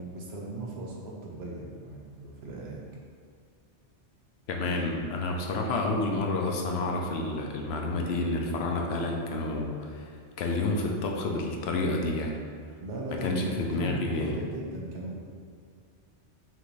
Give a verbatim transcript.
بيستخدموها في وصفات طبية في العلاج. كمان أنا بصراحة أول مرة أصلا أعرف ال- المعلومة دي إن الفراعنة فعلا كانوا كان ليهم في الطبخ بالطريقة دي يعني. لا لا، ما كانش كانوا في بيطبخوا دماغي. كويس جدا كمان.